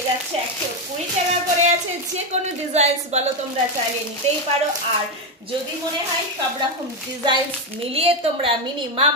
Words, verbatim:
যাচ্ছে একশো কুড়ি টাকা করে আছে। যে কোনো ডিজাইনস বলো তোমরা চাইলে নিতেই পারো। আর যদি মনে হয় সব রকম ডিজাইনস মিলিয়ে তোমরা মিনিমাম